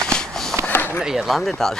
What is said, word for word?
No, Irlandy tak.